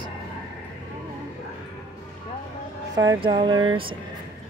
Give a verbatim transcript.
five dollars.